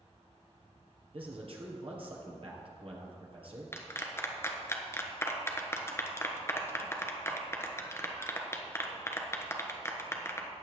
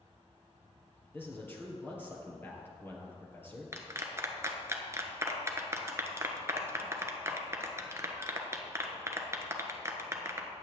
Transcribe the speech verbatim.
This is a true blood-sucking bat, went on the professor.